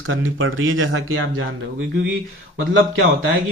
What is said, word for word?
करनी पड़ रही है, जैसा कि आप जान रहे होगे। क्योंकि मतलब क्या होता है कि